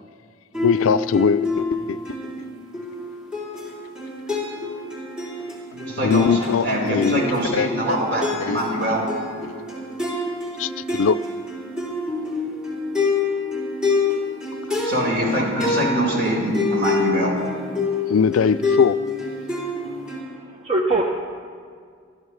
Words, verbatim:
week after week. It's like Oscar, it's like Oscar getting a little bit of Emmanuel. Just look. Sorry, you think your signal's saying Emmanuel? In the day before. Sorry, Paul.